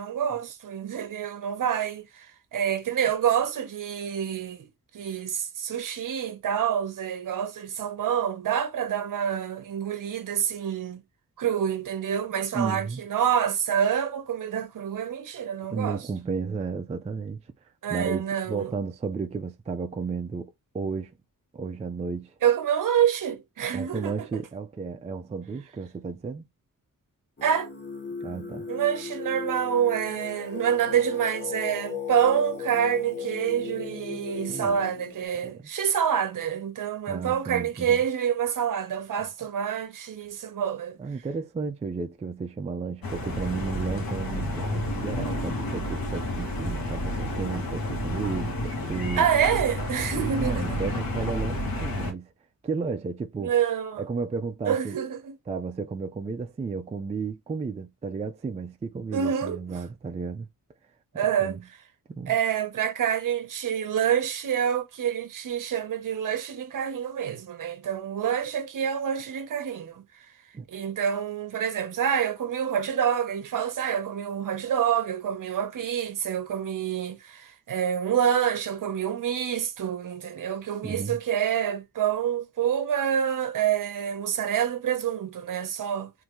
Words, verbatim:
não gosto, entendeu? Não vai. É, que nem eu gosto de, de sushi e tal, é, gosto de salmão, dá pra dar uma engolida assim, cru, entendeu? Mas falar Uhum. que, nossa, amo comida crua é mentira, não Não gosto. compensa, é, exatamente. É, Mas não. voltando sobre o que você estava comendo hoje, hoje à noite, Eu comi um lanche. esse lanche é o quê? É um sanduíche que você está dizendo? É, Ah, tá. um lanche normal, é, não é nada demais, é pão, carne, queijo e Hum. salada, que é x-salada. Então é Ah, pão, sim, carne, sim. queijo e uma salada, alface, tomate e cebola. Ah, interessante o jeito que você chama lanche, porque pra mim lanche é uma coisa muito geral, sabe? Pode ser churrasco, batata quente, pode ser sanduíche, pode ser... Ah, é? É, então a gente fala lanche sim, mas... Que lanche? É tipo... É Não. como eu perguntasse, tá, você comeu comida? Sim, eu comi comida, tá ligado? Sim, mas que comida assim, Uhum. exato, tá ligado? Aham. Então, então, É, pra cá a gente, lanche é o que a gente chama de lanche de carrinho mesmo, né? Então, lanche aqui é o lanche de carrinho. Então, por exemplo, ah, eu comi um hot dog, a gente fala assim, ah, eu comi um hot dog, eu comi uma pizza, eu comi é, um lanche, eu comi um misto, entendeu? Que o misto uhum, que é pão, puma, é, mussarela e presunto, né? Só.